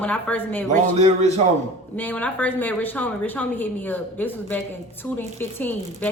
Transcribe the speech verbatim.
When I first met Rich, Long live Rich Homie. Man, when I first met Rich Homie, Rich Homie hit me up. This was back in twenty fifteen. Back